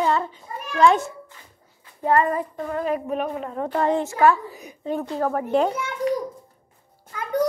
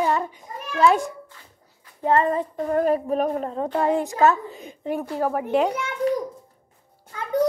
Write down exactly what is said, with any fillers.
यार गाइस यार गाइस तो मैं एक ब्लॉग बना रहा हूँ। तो आज इसका रिंकी का बर्थडे